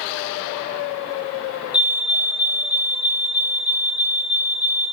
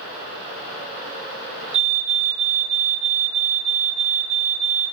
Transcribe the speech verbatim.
(no speech)